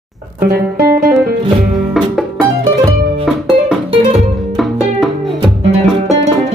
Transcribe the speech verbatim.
(no speech)